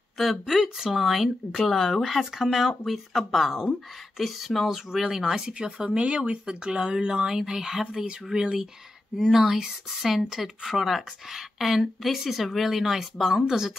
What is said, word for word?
The Boots line Glow has come out with a balm. This smells really nice. If you're familiar with the Glow line, they have these really nice scented products, and this is a really nice balm. Does it